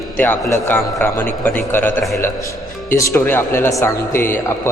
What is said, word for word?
ते आपलं काम प्रामाणिकपणे करत राहिलं. ही स्टोरी आपल्याला सांगते आपण